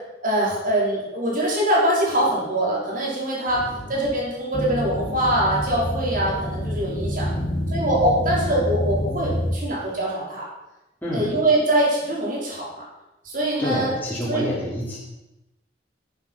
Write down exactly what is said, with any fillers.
呃，嗯，我觉得现在关系好很多了，可能也是因为他在这边通过这边的文化啊、教会呀，可能就是有影响。所以我我但是我我不会去哪都叫上他，呃，因嗯。为在一起就容易吵嘛，所以呢对，其实我所以也理解。